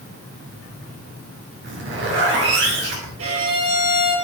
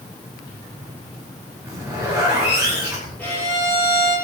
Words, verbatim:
(no speech)